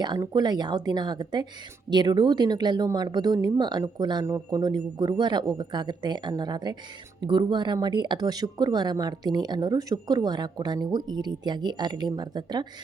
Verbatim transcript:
ಅನುಕೂಲ ಯಾವ ದಿನ ಆಗುತ್ತೆ, ಎರಡೂ ದಿನಗಳಲ್ಲೂ ಮಾಡ್ಬೋದು. ನಿಮ್ಮ ಅನುಕೂಲ ನೋಡಿಕೊಂಡು ನೀವು ಗುರುವಾರ ಹೋಗೋಕ್ಕಾಗತ್ತೆ ಅನ್ನೋರಾದರೆ ಗುರುವಾರ ಮಾಡಿ, ಅಥವಾ ಶುಕ್ರವಾರ ಮಾಡ್ತೀನಿ ಅನ್ನೋರು ಶುಕ್ರವಾರ ಕೂಡ ನೀವು ಈ ರೀತಿಯಾಗಿ ಅರಳಿ ಮರದ ಹತ್ರ